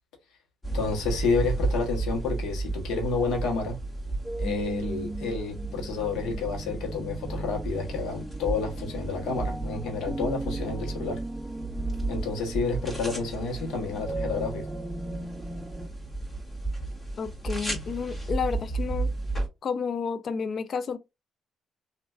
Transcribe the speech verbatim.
Entonces sí deberías prestar atención porque si tú quieres una buena cámara, el, el procesador es el que va a hacer que tome fotos rápidas, que haga todas las funciones de la cámara, en general todas las funciones del celular. Entonces sí deberías prestar atención a eso y también a la tarjeta gráfica. Ok, no, la verdad es que no, como también me caso